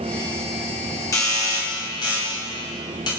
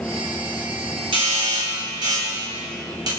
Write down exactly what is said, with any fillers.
(no speech)